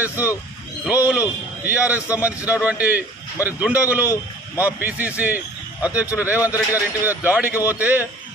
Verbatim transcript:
ద్రోహులు టీఆర్ఎస్ సంబంధించినటువంటి మరి దుండగులు మా పిసిసి అధ్యక్షులు రేవంత్ రెడ్డి గారి ఇంటి మీద దాడికి పోతే